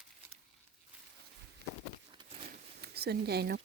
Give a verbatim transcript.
ส่วนใหญ่นก